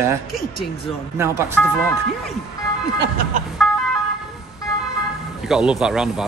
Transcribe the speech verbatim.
Yeah. Greetings, on. Now back to the vlog. Yay! You gotta love that roundabout.